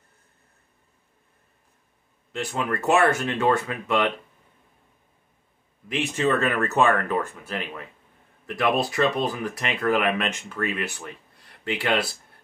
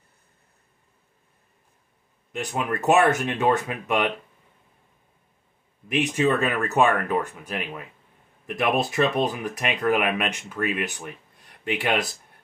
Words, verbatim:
This one requires an endorsement, but these two are going to require endorsements anyway. The doubles, triples, and the tanker that I mentioned previously. Because